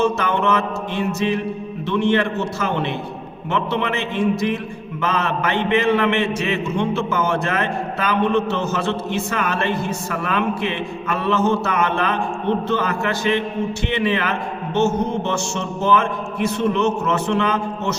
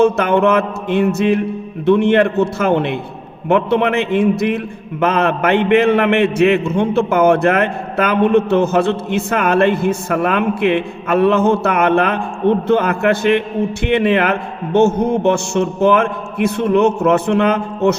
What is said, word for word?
তাওরাত, ইনজিল দুনিয়ার কোথাও নেই। বর্তমানে ইনজিল বা বাইবেল নামে যে গ্রন্থ পাওয়া যায় তা মূলত হযরত ঈসা আলাইহিস সালামকে আল্লাহ তাআলা ঊর্ধ্ব আকাশে উঠিয়ে নেয়ার বহু বৎসর পর কিছু লোক রচনা ও